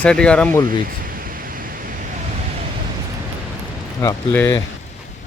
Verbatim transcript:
साठी आरांबोल बीच आपले